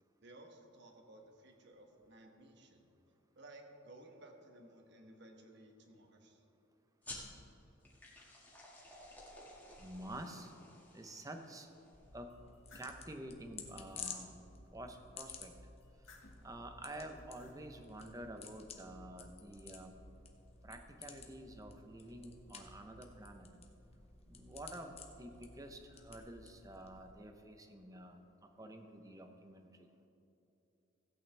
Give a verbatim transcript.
They also talk about the future of manned mission, like going back to the moon and eventually to Mars. Mars is such a captivating uh, pros- prospect. Uh, I have always wondered about uh, the uh, practicalities of living on another planet. What are the biggest hurdles uh, they are facing uh, according to the documentary?